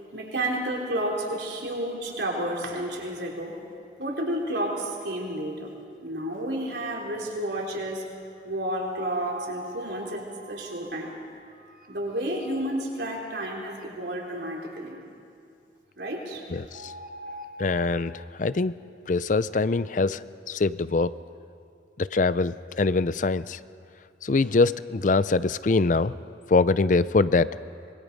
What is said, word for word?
Mechanical clocks were huge towers centuries ago. Portable clocks came later. Now we have wristwatches, wall clocks, and phones. It's the showtime. The way humans track time has evolved dramatically, right? Yes. And I think precise timing has saved the work, the travel, and even the science. So we just glance at the screen now, forgetting the effort that